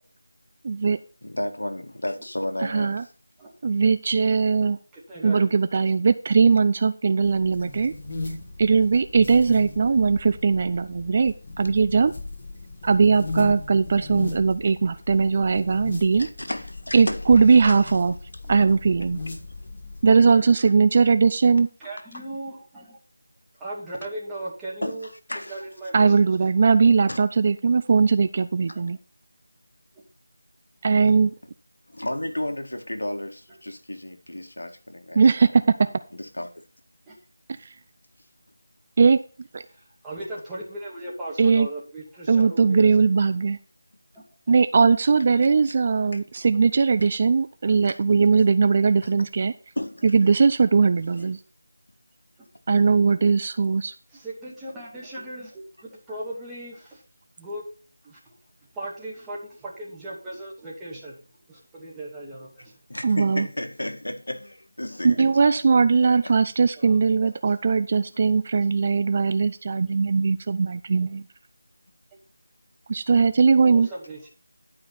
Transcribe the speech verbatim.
Way That one, that's the one I have. हाँ, which uh, कितने का है? रुके बता रही हूँ, with three months of Kindle Unlimited, it will be, it is right now one fifty-nine dollars, right? अब ये जब अभी आपका कल परसों मतलब एक हफ्ते में जो आएगा deal, it could be half off. I have a feeling. There is also signature edition. Can you? I'm driving now. Can you put that in my message? I will do that. मैं अभी laptop से देख रही हूँ, मैं phone से देख के आपको भेज दूँगी. And only two hundred fifty dollars जिसकी जी प्लीज चार्ज करेंगे डिस्काउंट. एक अभी तक थोड़ी मिले मुझे पाँच सौ डॉलर. वो तो ग्रेवल भाग गए. नहीं, also there is signature addition. ये मुझे देखना पड़ेगा डिफरेंस क्या है, क्योंकि this is for two hundred dollars. I don't know what is so. Signature addition is with probably go partly fund fucking Jeff Bezos vacation. उसको नहीं देना ज़्यादा पैसे. Wow. Newest model are fastest Kindle with auto adjusting front light, wireless charging and weeks of battery life. कुछ तो है, चलिए कोई नहीं.